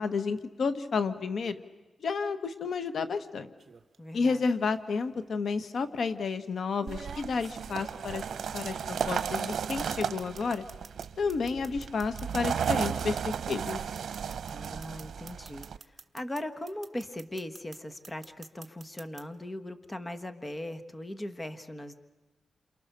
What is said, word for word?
rodadas em que todos falam primeiro já costuma ajudar bastante. E Verdade. reservar tempo também só para ideias novas e dar espaço para, as- para as propostas de quem chegou agora também abre espaço para diferentes perspectivas. Ah, entendi. Agora, como perceber se essas práticas estão funcionando e o grupo está mais aberto e diverso nas